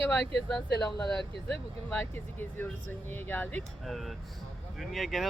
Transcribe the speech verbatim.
Merkezden selamlar herkese. Bugün merkezi geziyoruz. Ünye'ye geldik. Evet. Ünye genel